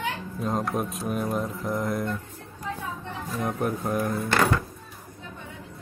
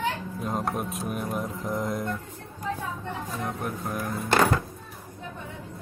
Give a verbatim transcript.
यहाँ पर चूहे मार खाया है, यहाँ पर खाया है।